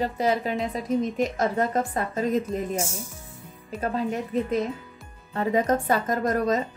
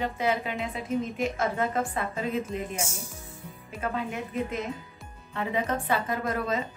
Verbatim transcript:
Syrup तयार करण्यासाठी मी इथे अर्धा कप साखर घेतलेली आहे। एका भांड्यात घेते अर्धा कप साखर बरोबर